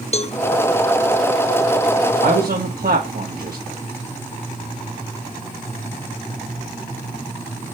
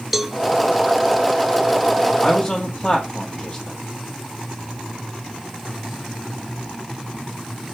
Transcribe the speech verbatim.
I was on the platform just then.